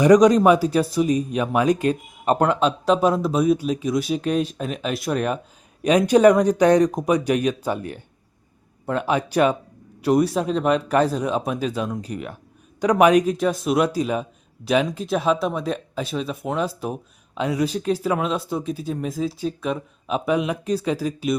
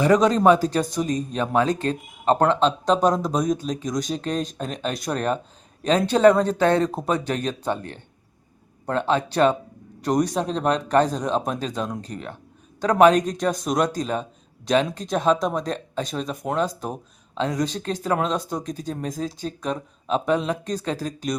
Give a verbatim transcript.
घरोघरी मातीच्या चुली या मालिकेत आपण आत्तापर्यंत बघितले की ऋषिकेश आणि ऐश्वर्या यांच्या लग्नाची तयारी खूपच जय्यत चालली आहे. पण आजच्या चोवीस तारखेच्या भागात काय झालं आपण ते जाणून घेऊया. तर मालिकेच्या सुरुवातीला जानकीच्या हातामध्ये ऐश्वर्याचा फोन असतो आणि ऋषिकेश तिला म्हणत असतो की तिचे मेसेज चेक कर, आपल्याला नक्कीच काहीतरी क्ल्यू